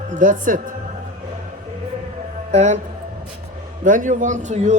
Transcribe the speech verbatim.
That's it. And when you want to use